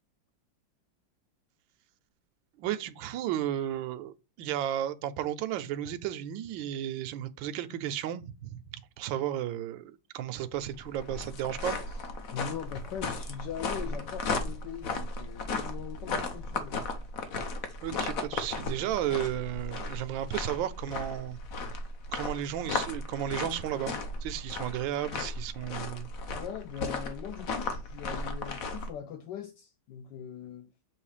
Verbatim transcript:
Ouais, du coup, euh, il y a, dans pas longtemps, là, je vais aller aux États-Unis et j'aimerais te poser quelques questions pour savoir euh, comment ça se passe et tout là-bas. Ça te dérange pas? Non, non, pas de problème, je suis déjà allé et j'adore ce pays, donc euh, pose-moi autant de questions que tu veux. Ok, pas de souci. Déjà, euh, j'aimerais un peu savoir comment, comment les gens, ils- comment les gens sont là-bas. Tu sais, s'ils sont agréables, s'ils sont. Ouais, ben, moi du coup, je suis allé plus sur la côte ouest, donc euh,